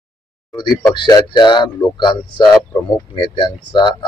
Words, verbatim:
विरोधी पक्षाच्या लोकांचा प्रमुख नेत्यांचा